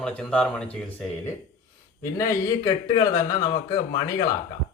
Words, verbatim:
നമ്മൾ ചിന്താർമണി ചികിത്സയിൽ. പിന്നെ ഈ കെട്ടുകൾ തന്നെ നമുക്ക് മണികളാക്കാം.